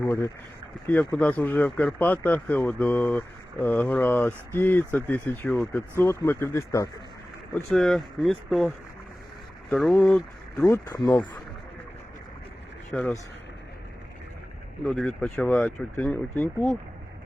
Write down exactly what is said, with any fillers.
Гори, такі як у нас вже в Карпатах, от, о, гора Стій, це тисяча п'ятсот метрів, десь так. Отже, місто Трутнов. Ще раз люди відпочивають у тіньку.